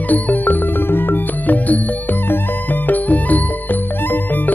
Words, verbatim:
(no speech)